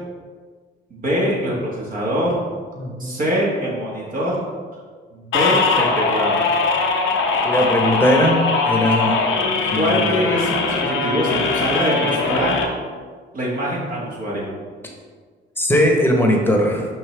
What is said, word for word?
B, el procesador, C, el monitor, D, el teclado. La pregunta era, era ¿cuál de esos dispositivos se encarga de mostrar la imagen al usuario? C, el monitor.